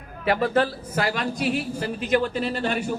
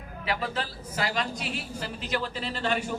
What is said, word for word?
त्याबद्दल साहेबांचीही समितीच्या वतीने धारिश